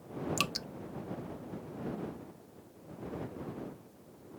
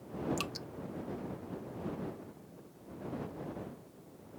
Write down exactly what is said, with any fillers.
(no speech)